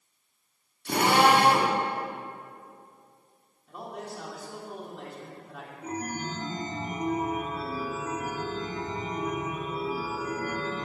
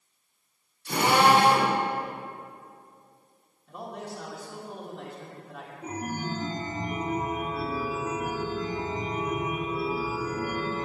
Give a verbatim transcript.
And all this I was so full of amazement that I could